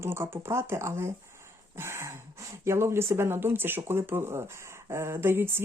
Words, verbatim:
думка попрати, але я ловлю себе на думці, що коли дають світ,